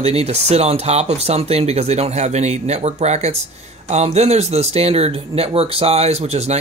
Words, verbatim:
they need to sit on top of something because they don't have any network brackets. Um, then there's the standard network size, which is